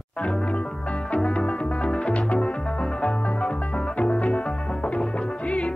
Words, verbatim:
(no speech)